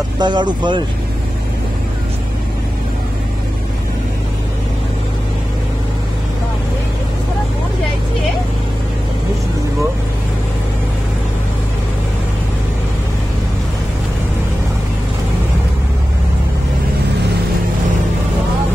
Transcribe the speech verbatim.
रस्ता काढू फर्स्ट.